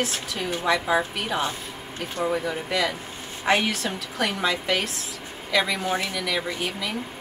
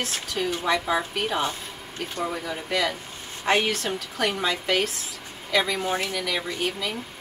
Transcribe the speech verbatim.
To wipe our feet off before we go to bed. I use them to clean my face every morning and every evening.